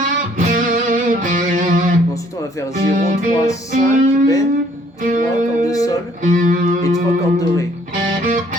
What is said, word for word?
Ensuite, on va faire zéro, trois, cinq, Ben, trois cordes de Sol et trois cordes de Ré.